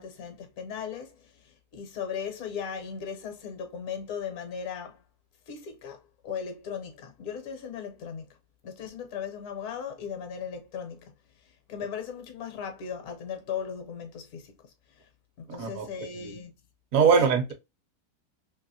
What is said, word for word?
antecedentes penales, y sobre eso ya ingresas el documento de manera física o electrónica. Yo lo estoy haciendo electrónica, lo estoy haciendo a través de un abogado y de manera electrónica, que me parece mucho más rápido a tener todos los documentos físicos. Entonces, ah, okay. eh, no, bueno, ent